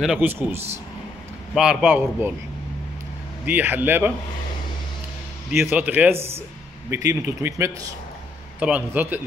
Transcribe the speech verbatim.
هنا كوسكوس مع أربعة غربال. دي حلابة، دي هترات غاز ميتين و تلتمية متر. طبعا